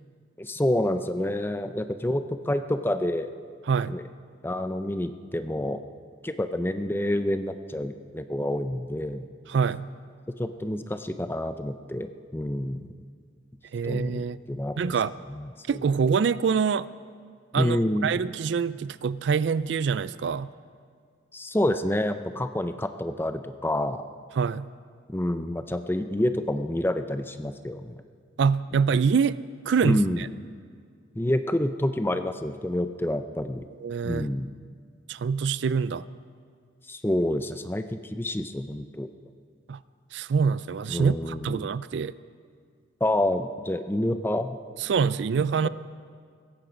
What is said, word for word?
そうなんですよね。やっぱ譲渡会とかで、はい。ね、あの見に行っても、結構やっぱ年齢上になっちゃう猫が多いので、はい。ちょっと難しいかなと思って、うん、へえ。っていうのはあるなんんですよか、ね。結構保護猫の、あうの、もらえるん。基準って結構大変って言うじゃないですか。そうですね。やっぱ過去に飼ったことあるとか、はい。うん、まあ、ちゃんと家とかも見られたりしますけどね。あ、やっぱ家来るうんですね。ん。家来る時もありますよ。人によってはやっぱり。えー、うん。ちゃんとしてるんだ。そうですね。最近厳しいですよ、本あ、そうなんですね。当。私猫飼ったことうん。なくて。ああ、じゃあ犬派そうなんですよ。犬派の